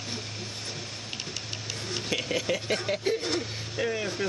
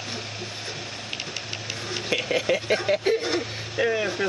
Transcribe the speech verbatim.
É,